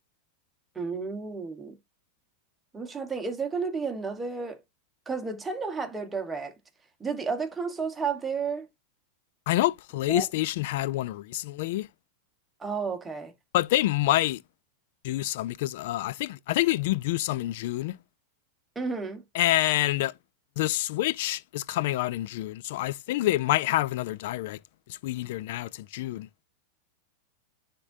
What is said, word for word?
Mm. I'm trying to think, is there gonna be another? Because Nintendo had their Direct. Did the other consoles have their I know yet? PlayStation had one recently, Oh, okay. but they might do some because uh, I think I think they do do some in June, Mm-hmm. and the Switch is coming out in June, so I think they might have another direct between either now to June.